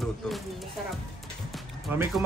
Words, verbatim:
luto. Masarap. Mami,